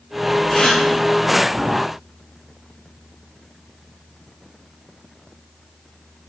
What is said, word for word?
(no speech)